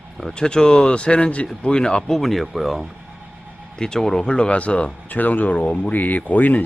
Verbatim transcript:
어, 최초 새는 부위는 앞부분이었고요. 뒤쪽으로 흘러가서 최종적으로 물이 고이는